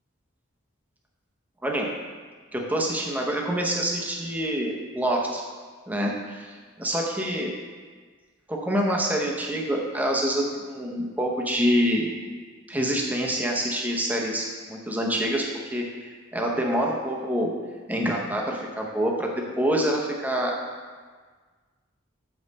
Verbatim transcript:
Olha, que eu tô assistindo agora, eu comecei a assistir Lost, né? Só que, co- como é uma série antiga, às vezes eu tenho um pouco de resistência em assistir séries muito antigas, porque ela demora um pouco a engatar para ficar boa, para depois ela ficar.